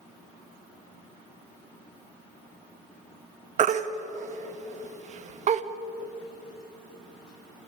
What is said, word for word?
(no speech)